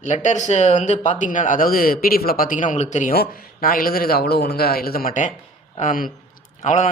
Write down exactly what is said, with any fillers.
Letters வந்து பார்த்திங்கன்னா, அதாவது பிடிஎஃப்பில் பார்த்திங்கன்னா உங்களுக்கு தெரியும், நான் எழுதுறது அவ்வளோ ஒழுங்காக எழுத மாட்டேன். அவ்வளோதான்.